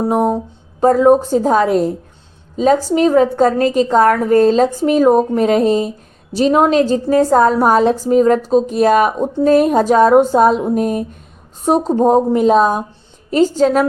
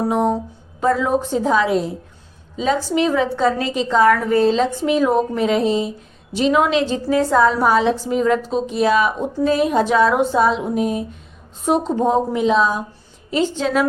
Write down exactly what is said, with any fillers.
परलोक सिधारे। लक्ष्मी व्रत करने के कारण वे लक्ष्मी लोक में रहे। जिन्होंने जितने साल महालक्ष्मी व्रत को किया उतने हजारों साल उन्हें सुख भोग मिला। इस जन्म